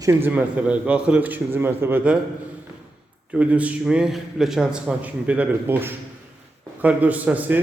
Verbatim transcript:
İkinci mərtəbəyə qalxırıq. İkinci mərtəbədə gördüyünüz kimi pilləkən çıxan kimi belə bir boş koridor hissəsi.